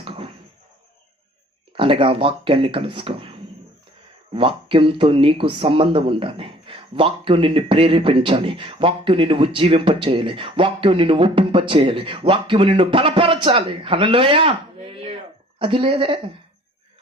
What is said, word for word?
అనగా వాక్యాన్ని కలుసుకో. వాక్యంతో నీకు సంబంధం ఉండాలి. వాక్యం నిన్ను ప్రేరేపించాలి. వాక్యం నిన్ను ఉజ్జీవింప చేయాలి. వాక్యం నిన్ను ఒప్పింప చేయాలి. వాక్యం నిన్ను బలపరచాలి. హల్లెలూయా. అది లేదే.